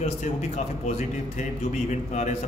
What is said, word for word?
थे वो भी काफ़ी पॉजिटिव थे, जो भी इवेंट में आ रहे हैं सब